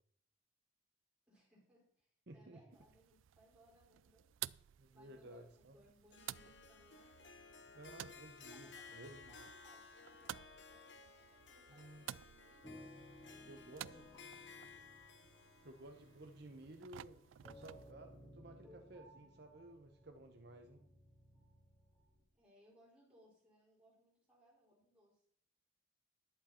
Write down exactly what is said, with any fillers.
É verdade, a gente faz hora ainda. Mas eu Verdade. gosto, Nossa. põe um pouquinho também. Ah, bom demais. Eu gosto, eu gosto de bolo de milho salgado, tomar aquele cafezinho, sabe? Uh, Mas fica bom demais, hein? É, eu gosto do doce, né? Eu não gosto muito do salgado, não, eu gosto do doce.